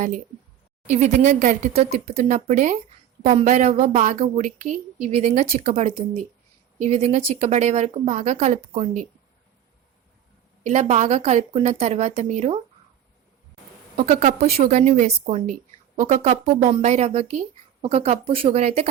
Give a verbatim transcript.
ఈ విధంగా గరిటెతో తిప్పుతున్నప్పుడే బొంబాయి రవ్వ బాగా ఉడికి ఈ విధంగా చిక్కబడుతుంది. ఈ విధంగా చిక్కబడే వరకు బాగా కలుపుకోండి. ఇలా బాగా కలుపుకున్న తర్వాత మీరు ఒక కప్పు షుగర్ని వేసుకోండి. ఒక కప్పు బొంబాయి రవ్వకి ఒక కప్పు షుగర్ అయితే